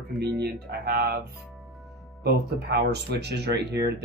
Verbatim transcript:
convenient. I have both the power switches right here.